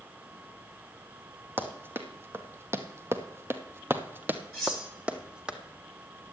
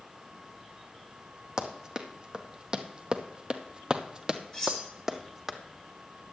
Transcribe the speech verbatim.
(no speech)